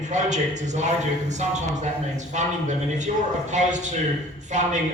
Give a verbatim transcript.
projects as I do, and sometimes that means funding them. And if you're opposed to funding